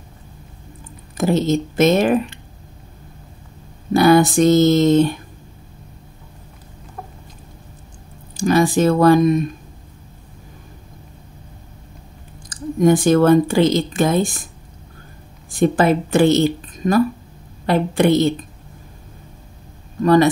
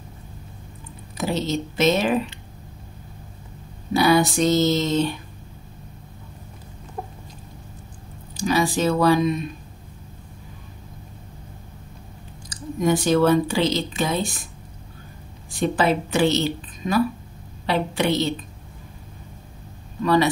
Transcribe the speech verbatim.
create pair na si na si one na si one three eight guys, si five three eight no, five three eight mo na